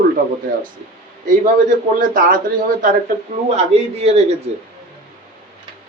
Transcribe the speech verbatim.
উল্টা পথে আসছি। এইভাবে যে করলে তাড়াতাড়ি হবে তার একটা ক্লু আগেই দিয়ে রেখেছে।